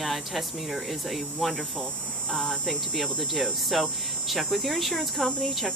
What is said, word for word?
Uh, test meter is a wonderful uh, thing to be able to do. So check with your insurance company, check